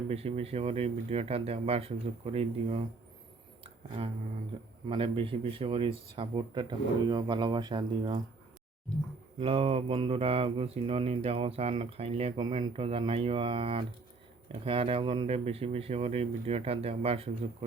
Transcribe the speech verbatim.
বেশি বেশি করে এই ভিডিওটা দেখবার সুযোগ করে দিও, মানে বেশি বেশি করে সাপোর্টটা করিও, ভালোবাসা দিও। হ্যালো বন্ধুরা, চিননি দেখো চান খাইলে কমেন্টও জানাইও, আর এখানে একজনরে বেশি বেশি করে এই ভিডিওটা দেখবার সুযোগ